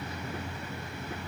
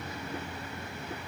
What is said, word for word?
(no speech)